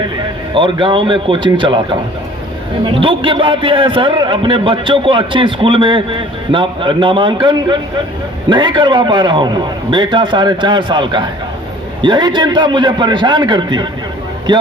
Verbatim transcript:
और गांव में कोचिंग चलाता हूं। दुख की बात यह है सर, अपने बच्चों को अच्छे स्कूल में ना, नामांकन नहीं करवा पा रहा हूं। बेटा साढ़े चार साल का है। यही चिंता मुझे परेशान करती कि